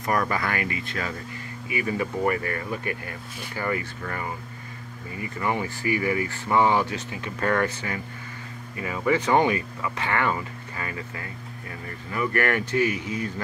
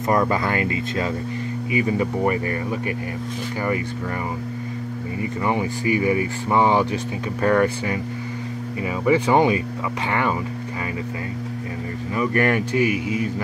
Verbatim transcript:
far behind each other. Even the boy there, look at him, look how he's grown. I mean, you can only see that he's small just in comparison, you know, but it's only a pound kind of thing, and there's no guarantee he's not